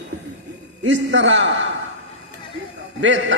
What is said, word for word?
इस तरह बेहतर